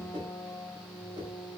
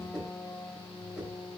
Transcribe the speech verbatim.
(no speech)